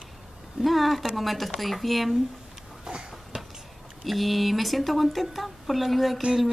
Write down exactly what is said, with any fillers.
Nada, hasta el momento estoy bien y me siento contenta por la ayuda que él me